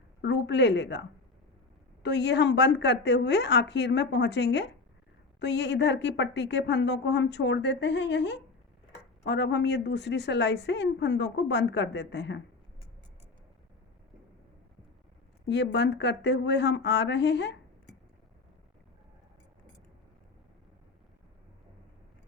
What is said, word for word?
रूप ले लेगा। तो ये हम बंद करते हुए आखिर में पहुँचेंगे। तो ये इधर की पट्टी के फंदों को हम छोड़ देते हैं यहीं, और अब हम ये दूसरी सिलाई से इन फंदों को बंद कर देते हैं। ये बंद करते हुए हम आ रहे हैं।